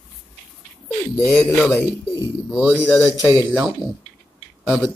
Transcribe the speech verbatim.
देख लो भाई, बहुत ही ज्यादा अच्छा खेल रहा हूँ अब।